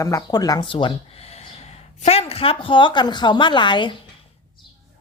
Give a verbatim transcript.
สำหรับคนหลังสวนแฟนคลับขอกันเขามาหลาย